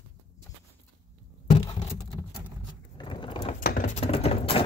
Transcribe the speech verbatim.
(no speech)